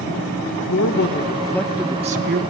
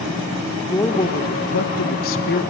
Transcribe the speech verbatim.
Who would love to experience